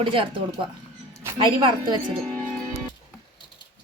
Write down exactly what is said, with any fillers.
പൊടി ചേർത്ത് കൊടുക്കുക. അരി വറുത്ത് വെച്ചത്